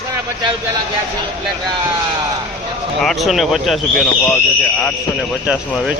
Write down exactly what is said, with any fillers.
આઠસો ને પચાસ રૂપિયાનો ભાવ જે છે આઠસો ને પચાસમાં વેચ